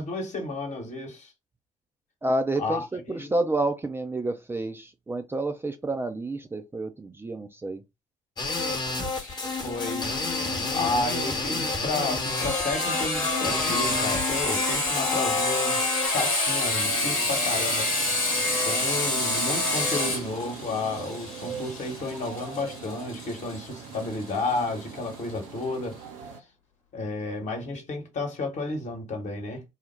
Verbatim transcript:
duas semanas, isso. Ah, de repente foi pro Aí, estadual que minha amiga fez. Ou então ela fez para analista e foi outro dia, não sei. foi. Aí eu fiz pra, pra técnica administrativa, cara. Eu sempre uma provinha chatinha, difícil pra caramba. Tem muito conteúdo novo, a- os concursos aí estão inovando bastante, questão de sustentabilidade, aquela coisa toda. É, mas a gente tem que estar se atualizando também, né?